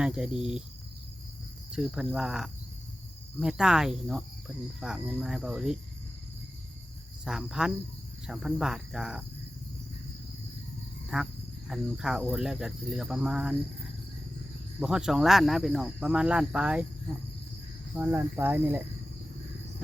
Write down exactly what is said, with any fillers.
ใจดีชื่อเพิ่นว่าแม่ใต้เนาะเพิ่นฝากเงินมาให้เบาลิสามพันสามพันบาทกับทักอันค่าโอนแล้วก็จะเหลือประมาณบ่ฮอดสองล้านนะพี่น้องประมาณล้านปลายประมาณล้านปลายนี่แหละ